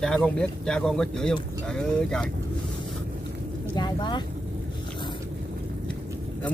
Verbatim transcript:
Cha con biết, cha con có chửi không? Trời ơi trời. Dài quá.